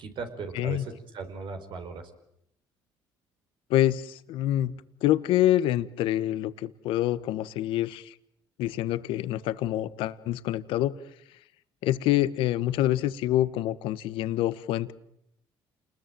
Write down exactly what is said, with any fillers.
Quitas, pero que a veces Okey. quizás no las valoras. Pues, mm, creo que entre lo que puedo como seguir diciendo que no está como tan desconectado, es que, eh, muchas veces sigo como consiguiendo fuentes